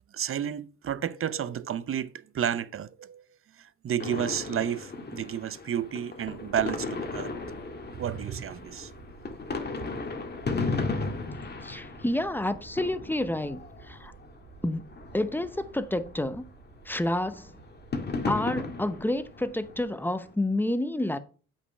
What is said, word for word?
silent protectors of the complete planet Earth. They give us life, they give us beauty and balance to the earth. What do you say on this? Yeah, absolutely right. It is a protector. Flowers are a great protector of many life.